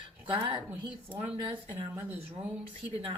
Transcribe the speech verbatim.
God, when he formed us in our mother's wombs, he did not